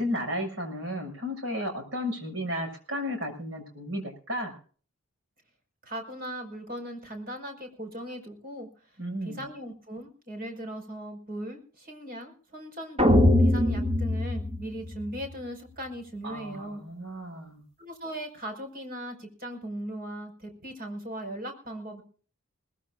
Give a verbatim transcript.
나라에서는 평소에 어떤 준비나 습관을 가지면 도움이 될까? 가구나 물건은 단단하게 고정해 두고 음, 비상용품, 예를 들어서 물, 식량, 손전등, 비상약 등을 미리 준비해 두는 습관이 중요해요. 아, 평소에 가족이나 직장 동료와 대피 장소와 연락 방법을